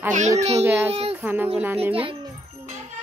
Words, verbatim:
आज लेट हो गया आज खाना बनाने में।